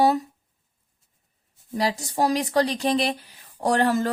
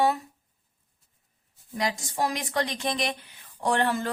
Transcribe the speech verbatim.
matrix form में इसको लिखेंगे और हम लोग